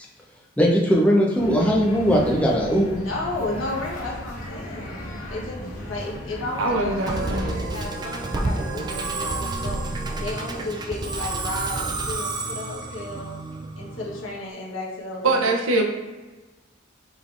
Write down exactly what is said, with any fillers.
They get you a regular too, or how you move out there? You got a Uber? No, no regular. That's what I'm saying. It's just like if, if I I want wouldn't to have know. they only just give me like rides to, to the hotel and to the train and back to the Fuck hotel. that shit.